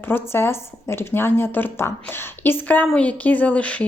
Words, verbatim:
процес рівняння торта. Із крему, який залишився,